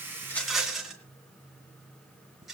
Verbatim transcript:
(no speech)